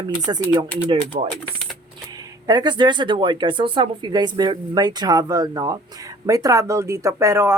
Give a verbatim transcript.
minsan sa iyong inner voice. And because there's a the word card, so some of you guys may, may travel, no? May travel dito, pero